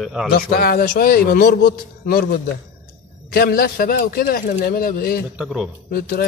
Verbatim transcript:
ضغط اعلى شويه يبقى نربط نربط ده كام لفه بقى وكده احنا بنعملها بايه؟ بالتجربه.